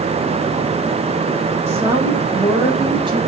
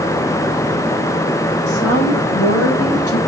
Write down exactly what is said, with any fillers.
Some were